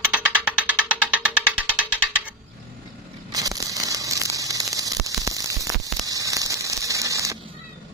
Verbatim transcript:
(no speech)